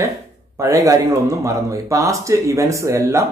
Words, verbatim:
പഴയ കാര്യങ്ങളൊന്നും മറന്നുപോയി. പാസ്റ്റ് ഇവന്റ്സ് എല്ലാം